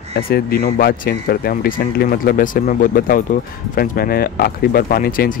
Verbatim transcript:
ऐसे दिनों बाद चेंज करते हैं हम। रिसेंटली मतलब ऐसे मैं बहुत बताऊँ तो फ्रेंड्स मैंने आखिरी बार पानी चेंज